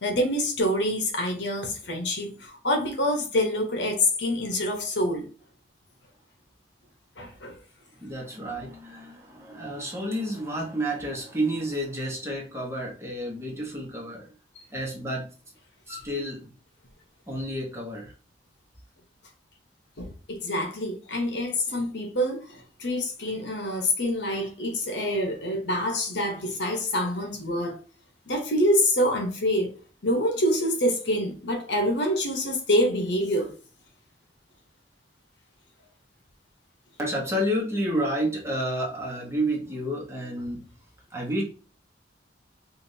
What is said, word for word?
That they miss stories, ideas, friendship, or because they looked at skin instead of soul. That's right. Uh, soul is what matters. Skin is a, just a cover, a beautiful cover. Yes, but still only a cover. Exactly, and yet some people treat skin uh, skin like it's a, a badge that decides someone's worth. That feels so unfair. No one chooses their skin, but everyone chooses their behavior. That's absolutely right. Uh, I agree with you, and I wish